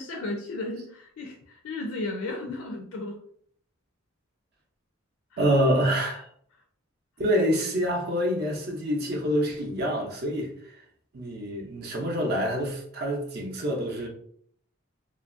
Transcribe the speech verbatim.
适合去的日日子也没有那么多。呃，因为新加坡一年四季气候都是一样的，所以你你什么时候来，它的它的景色都是